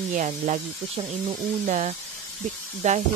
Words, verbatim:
yan. Lagi ko siyang inuuna dahil